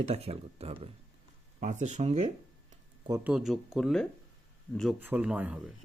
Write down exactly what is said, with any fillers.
এটা খেয়াল করতে হবে। পাঁচের সঙ্গে কত যোগ করলে যোগফল নয় হবে।